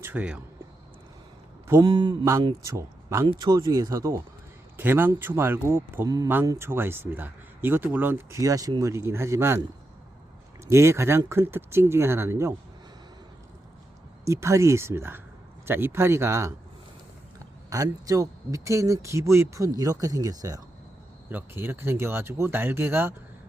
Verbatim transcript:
초예요. 봄망초, 망초 중에서도 개망초 말고 봄망초가 있습니다. 이것도 물론 귀화식물이긴 하지만 얘의 가장 큰 특징 중에 하나는요, 이파리에 있습니다. 자, 이파리가 안쪽 밑에 있는 기부 잎은 이렇게 생겼어요. 이렇게 이렇게 생겨 가지고 날개가